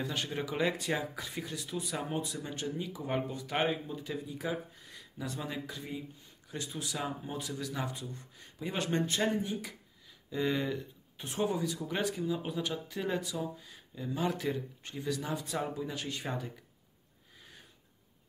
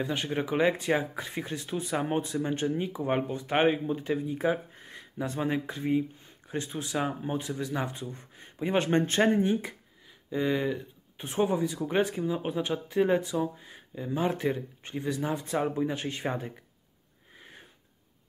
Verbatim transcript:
w naszych rekolekcjach krwi Chrystusa, mocy męczenników, albo w starych modlitewnikach nazwane krwi Chrystusa, mocy wyznawców. Ponieważ męczennik, to słowo w języku greckim oznacza tyle, co martyr, czyli wyznawca, albo inaczej świadek.